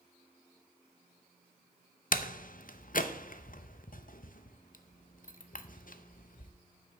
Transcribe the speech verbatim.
(no speech)